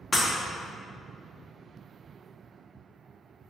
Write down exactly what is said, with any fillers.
(no speech)